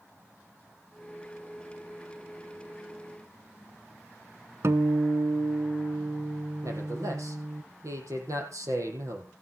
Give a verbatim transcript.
Nevertheless, he did not say no.